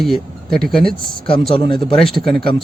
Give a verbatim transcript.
त्या ठिकाणीच काम चालू नाही तर बऱ्याच ठिकाणी काम